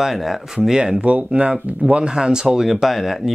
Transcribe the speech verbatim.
bayonet from the end. Well, now one hand's holding a bayonet and you